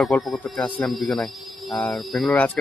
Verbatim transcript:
গল্প করতে আসলাম দুজনাই। আর বেঙ্গালোরে আজকে